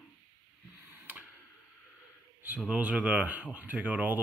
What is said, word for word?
So those are the, I'll take out all those